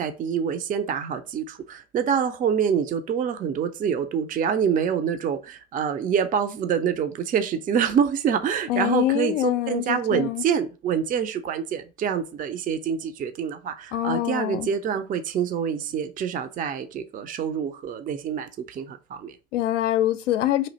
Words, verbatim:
在第一位，先打好基础。那到了后面你就多了很多自由度，只要你没有那种呃一夜暴富的那种不切实际的梦想，然后可以做更加稳健，稳健是关键，这样子的一些经济决定的话，呃，第二个阶段会轻松一些，至少在这个收入和内心满足平衡方面。原来如此，还